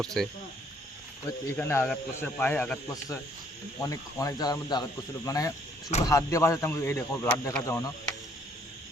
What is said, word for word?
করছে এখানে আঘাত করছে, পায়ে আঘাত করছে, অনেক অনেক জায়গার মধ্যে আঘাত করছিল, মানে শুধু হাত দিয়ে বাঁচাতাম এই দেখো ব্লাড দেখা যাও না।